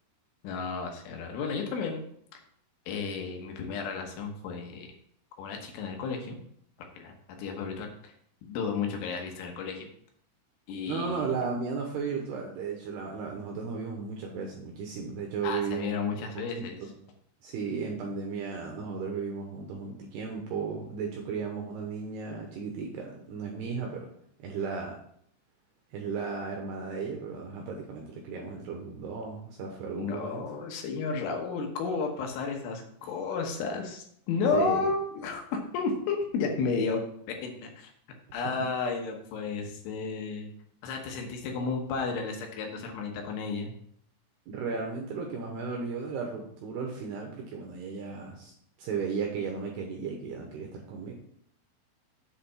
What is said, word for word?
No, señora. Bueno, yo también. Eh, mi primera relación fue con una chica en el colegio, porque la, la tuya fue virtual. Dudo mucho que la hayas visto en el colegio. No, no, no, Y. la mía no fue virtual. De hecho, la, la- nosotros nos vimos muchas veces, muchísimo. De hecho, Ah, se vivimos vieron muchas veces. juntos. Sí, en pandemia nosotros vivimos juntos un tiempo. De hecho, criamos una niña chiquitica. No es mi hija, pero es la, es la hermana de ella, pero ajá, prácticamente le criamos entre los dos. O sea, fue algo muy bonito. No, señor Raúl, ¿cómo va a pasar esas cosas? Sí. No. Ya me dio pena. Ay, no puede ser. O sea, te sentiste como un padre al estar criando a su hermanita con ella. Realmente lo que más me dolió de la ruptura al final, porque bueno, ella ya se veía que ya no me quería y que ya no quería estar conmigo.